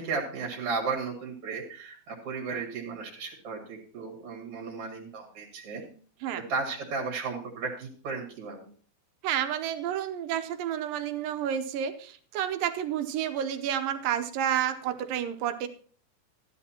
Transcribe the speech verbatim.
থেকে আপনি আসলে আবার নতুন করে আ পরিবারের যে মানুষটার সাথে হয়তো একটু আ মনোমালিন্য হয়েছে, তো হ্যাঁ। তার সাথে আবার সম্পর্কটা ঠিক করেন কিভাবে? হ্যাঁ, মানে ধরুন যার সাথে মনোমালিন্য হয়েছে, তো আমি তাকে বুঝিয়ে বলি যে আমার কাজটা কতটা ইম্পোর্টেন্ট।